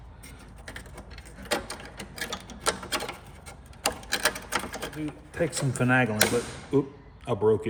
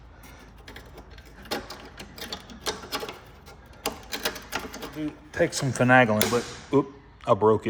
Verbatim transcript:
Take some finagling, but oop, I broke it.